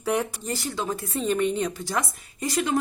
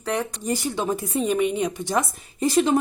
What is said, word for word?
de yeşil domatesin yemeğini yapacağız. Yeşil domates